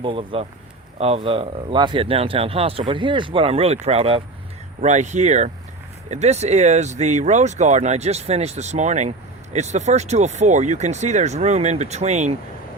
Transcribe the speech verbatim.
of the of the Lafayette Downtown Hostel. But here's what I'm really proud of right here. This is the Rose Garden I just finished this morning. It's the first two of four. You can see there's room in between